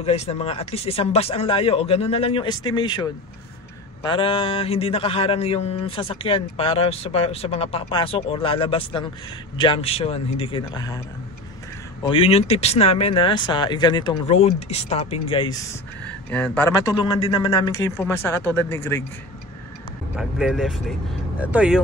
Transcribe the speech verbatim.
guys na mga at least isang bus ang layo o ganun na lang yung estimation para hindi nakaharang yung sasakyan para sa, sa mga papasok o lalabas ng junction, hindi kayo nakaharang. O yun yung tips namin ha, sa ganitong road stopping guys. Yan, para matulungan din naman namin kayong pumasa katulad ni Greg. Pagle left lane. Ito yung